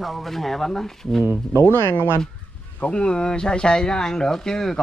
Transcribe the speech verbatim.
Thôi bên hè bánh đó. Ừ, đủ nó ăn không anh? Cũng say say nó ăn được chứ.